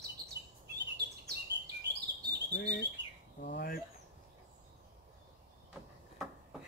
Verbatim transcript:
six, five,